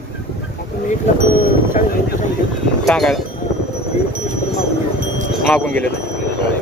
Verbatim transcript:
सांगायला मागून गेले.